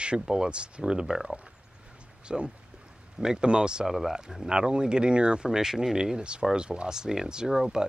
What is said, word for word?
shoot bullets through the barrel. So make the most out of that. Not only getting your information you need as far as velocity and zero, but